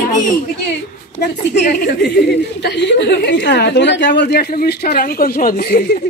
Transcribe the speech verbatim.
তোমরা কেবল দিয়ে আসলে মিষ্টি আর আমি কোন সময় দিচ্ছি